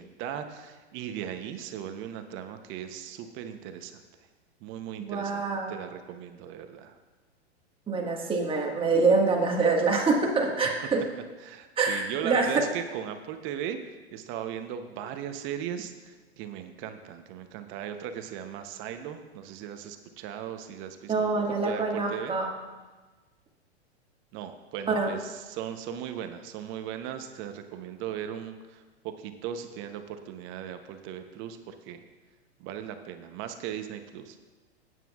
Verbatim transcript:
Y de ahí se vuelve una trama que es súper interesante. Muy, muy interesante. Te la Wow. recomiendo, de verdad. Bueno, sí, me, me dieron ganas de verla. Sí, yo la verdad es que con Apple T V he estado viendo varias series que me encantan, que me encantan. Hay otra que se llama Silo, no sé si la has escuchado, si la has visto un No, no poquito la de Apple T V. conozco. No, bueno, pues Bueno, son, son muy buenas, son muy buenas. Te recomiendo ver un poquito si tienes la oportunidad de Apple T V Plus porque vale la pena, más que Disney Plus.